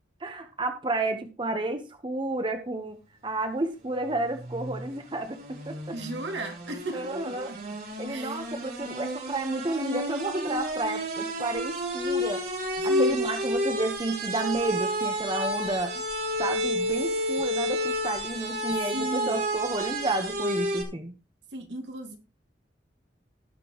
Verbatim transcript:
A praia, tipo, com areia escura, com a água escura, a galera ficou horrorizada. Jura? Aham. Ele, nossa, porque essa praia é muito linda, é só mostrar a praia, tipo, areia escura. Aquele mar que você vê assim, que dá medo, assim, aquela onda, sabe, bem escura, nada cristalino, assim, e aí o pessoal Sim, ficou horrorizado com isso, assim. sim, inclusive.